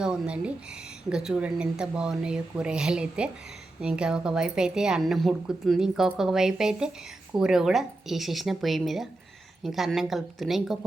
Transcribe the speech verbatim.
ఉందండి. ఇంకా చూడండి ఎంత బాగున్నాయో కూరగాయలు అయితే. ఇంకా ఒకవైపు అయితే అన్నం ఉడుకుతుంది, ఇంకొక వైపు అయితే కూర కూడా వేసేసిన పొయ్యి మీద. ఇంకా అన్నం కలుపుతున్నాయి. ఇంకొక